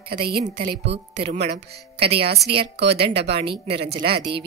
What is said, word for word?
கதையின் தலைப்பு திருமணம். கதையாசிரியர் கோதண்டபாணி நிரஞ்சலா தேவி.